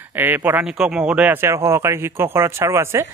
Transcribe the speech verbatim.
এই প্ৰধান শিক্ষক মহোদয় আছে আৰু সহকাৰী শিক্ষক খৰচ ছাৰো আছে